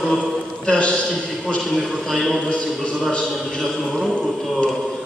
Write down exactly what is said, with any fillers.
Теж стільки коштів не вистачає області до завершення бюджетного року, то